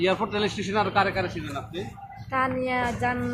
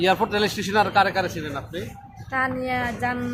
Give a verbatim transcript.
Airport rail station আর কারে কারে ছিলেন আপনি? তানিয়া জান